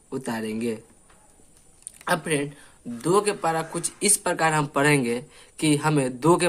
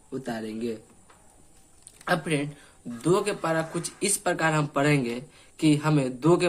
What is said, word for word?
उतारेंगे। अब फ्रेंड दो के पारा कुछ इस प्रकार हम पढ़ेंगे कि हमें दो के